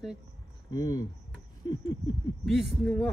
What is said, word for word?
Hmm. Bis nur